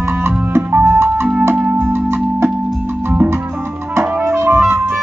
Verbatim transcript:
(no speech)